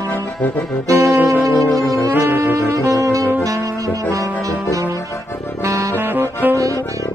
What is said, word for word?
(no speech)